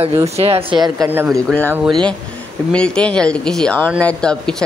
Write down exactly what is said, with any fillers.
और दूसरे साथ शेयर करना बिल्कुल ना भूलें। मिलते हैं जल्दी किसी और नए टॉपिक के साथ।